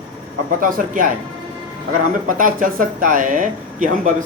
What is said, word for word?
अब बताओ सर क्या है? अगर हमें पता चल सकता है कि हम भविष्य